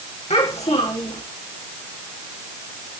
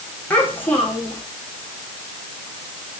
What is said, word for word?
Ok.